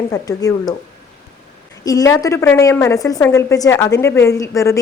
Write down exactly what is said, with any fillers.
പറ്റുകയുള്ളൂ. ഇല്ലാത്തൊരു പ്രണയം മനസ്സിൽ സങ്കല്പിച്ച് അതിൻ്റെ പേരിൽ വെറുതെ